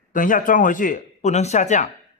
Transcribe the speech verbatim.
等一下装回去不能下降，